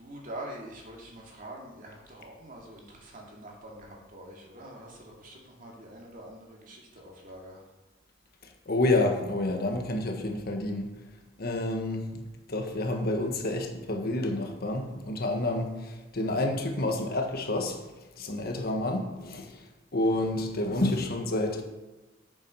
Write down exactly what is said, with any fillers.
Du, Dali, ich wollte dich mal fragen, ihr habt doch auch mal so interessante Nachbarn gehabt bei euch, oder? Da hast du doch bestimmt noch mal die ein oder andere Geschichte auf Lager. Oh ja, oh ja, damit kann ich auf jeden Fall dienen. Ähm, doch wir haben bei uns ja echt ein paar wilde Nachbarn. Unter anderem den einen Typen aus dem Erdgeschoss. Das ist so ein älterer Mann. Und der wohnt hier schon seit